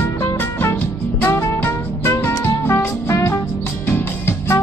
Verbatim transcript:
(no speech)